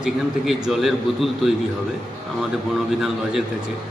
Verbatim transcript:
যেখান থেকে জলের বোতল তৈরি হবে আমাদের বনবিধান লজের কাছে